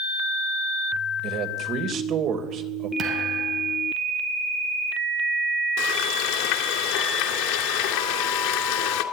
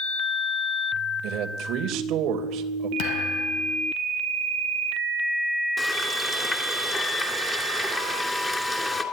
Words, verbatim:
It had three stores of